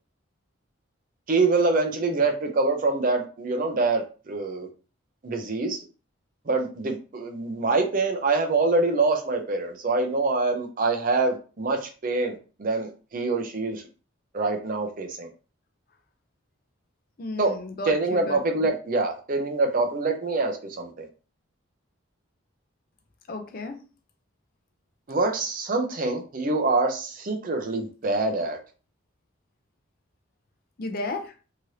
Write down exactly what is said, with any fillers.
He will eventually get recover from that, you know, that uh, disease. But the my pain, I have already lost my parents, so I know I'm I have much pain than he or she is right now facing. So Hmm, got changing you, the got topic, you. let yeah, changing the topic. Let me ask you something. Okay. What's something you are secretly bad at? You there?